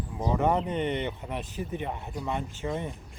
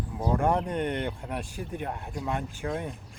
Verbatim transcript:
모란에 관한 시들이 아주 많죠.